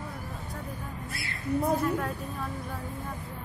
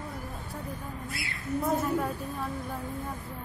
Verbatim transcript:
अच्छा देखा मैंने हैंड राइटिंग ऑन लर्निंग